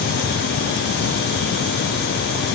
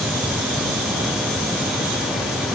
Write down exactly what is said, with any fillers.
(no speech)